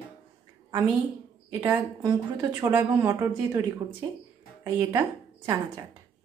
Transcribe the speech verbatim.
আমি এটা অঙ্কুরিত ছোলা এবং মটর দিয়ে তৈরি করছি, তাই এটা চানা চাট।